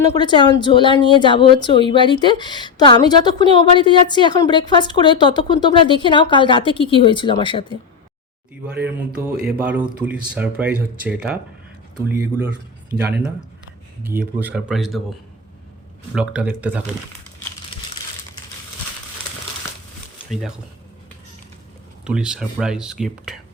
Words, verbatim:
মনে করেছে আমার ঝোলা নিয়ে যাব হচ্ছে ওই বাড়িতে। তো আমি যতক্ষণে ও বাড়িতে যাচ্ছি এখন ব্রেকফাস্ট করে, ততক্ষণ তোমরা দেখে নাও কাল রাতে কি কি হয়েছিল আমার সাথে। প্রতিবারের মতো এবারও তুলির সারপ্রাইজ হচ্ছে এটা। তুলি এগুলো জানে না, গিয়ে পুরো সারপ্রাইজ দেবো, ব্লগটা দেখতে থাকুন। এই দেখো তুলির সারপ্রাইজ গিফট।